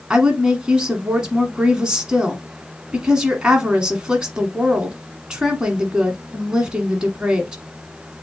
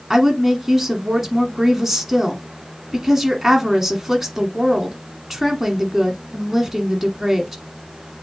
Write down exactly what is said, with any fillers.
I would make use of words more grievous still, because your avarice afflicts the world, trampling the good and lifting the depraved.